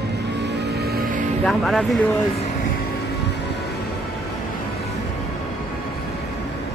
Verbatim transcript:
Lugar maravilhoso.